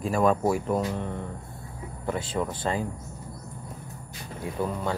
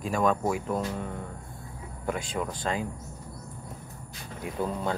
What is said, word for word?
ginawa po itong pressure sign dito.